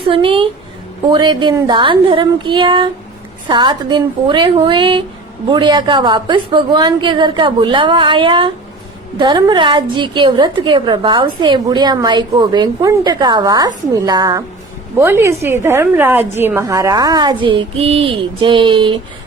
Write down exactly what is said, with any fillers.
सुनी, पूरे दिन दान धर्म किया। सात दिन पूरे हुए, बुढ़िया का वापस भगवान के घर का बुलावा आया। धर्मराज जी के व्रत के प्रभाव से बुढ़िया माई को वैकुंठ का वास मिला। बोलिए श्री धर्मराज जी महाराज की जय।